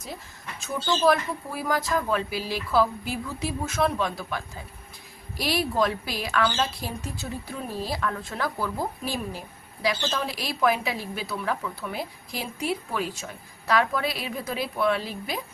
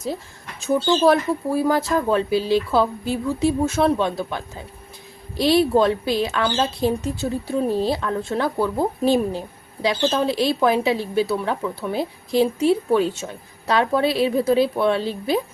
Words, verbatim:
ছোট গল্প পুঁইমাছা গল্পের লেখক বিভূতিভূষণ বন্দ্যোপাধ্যায়। এই গল্পে আমরা খেন্তি চরিত্র নিয়ে আলোচনা করব নিম্নে। দেখো তাহলে এই পয়েন্টটা লিখবে তোমরা। প্রথমে খেন্তির পরিচয়, তারপরে এর ভেতরে লিখবে